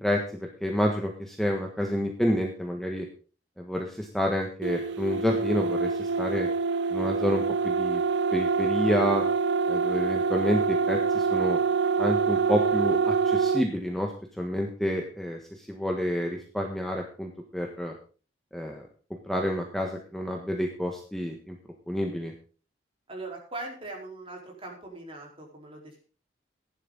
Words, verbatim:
prezzi, perché immagino che se è una casa indipendente magari, ehm, vorreste stare anche con un giardino, vorreste stare in una zona un po' più di periferia, ehm, dove eventualmente i prezzi sono anche un po' più accessibili, no, specialmente, ehm, se si vuole risparmiare appunto per, ehm, comprare una casa che non abbia dei costi improponibili. Allora, qua entriamo in un altro campo minato, come lo